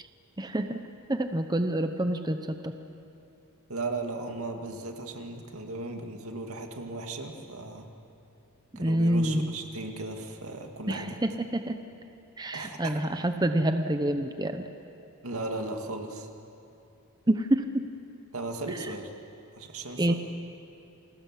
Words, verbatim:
ما كل اوروبا مش بتتشطف. لا لا لا، هما بالذات عشان كانوا دايما بينزلوا ريحتهم وحشة، فكانوا بيرشوا امم. رشتين كده في كل حتت. انا حاسه دي هبده جامد يعني. لا لا لا خالص. طب أسألك سؤال عشان عشان ايه؟ السؤال.